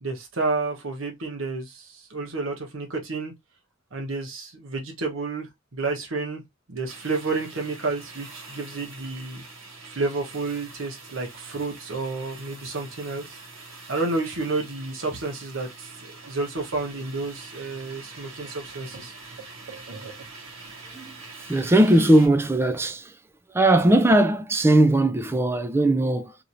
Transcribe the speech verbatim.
There's tar for vaping. There's also a lot of nicotine, and there's vegetable glycerin. There's flavoring chemicals, which gives it the flavorful taste like fruits or maybe something else. I don't know if you know the substances that is also found in those uh, smoking substances. Yeah, thank you so much for that. I've never seen one before. I don't know.